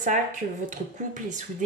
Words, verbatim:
ça que votre couple est soudé.